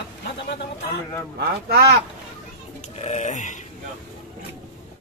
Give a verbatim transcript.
Mantap, mantap, mantap. Mantap. Eh.